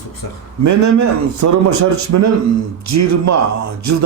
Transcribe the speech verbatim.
Менеме Сарымашарыч менен жыйырма жылдан